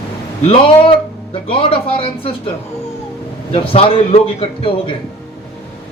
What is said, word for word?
Lord the God of our ancestor, जब सारे लोग इकट्ठे हो गए